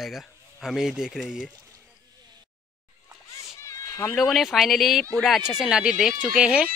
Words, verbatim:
आएगा, हमें ही देख रही है। हम लोगों ने फाइनली पूरा अच्छे से नदी देख चुके हैं।